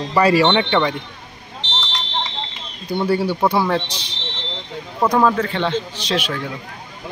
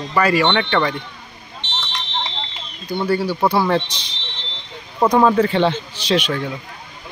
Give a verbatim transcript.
বাইরে, অনেকটা বাইরে। ইতিমধ্যে কিন্তু প্রথম ম্যাচ, প্রথমার্ধের খেলা শেষ হয়ে গেল।